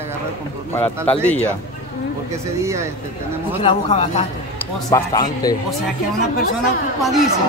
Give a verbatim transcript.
Agarrar compromiso para tal, tal día. Porque ese día este, tenemos... Es que la busca bastante. O sea bastante. Que, o sea que es una persona ocupadísima.